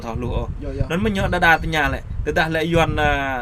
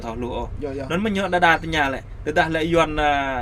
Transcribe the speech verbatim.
thảo lụa nó mới nhớ đã đa từ nhà lại từ ta lại dọn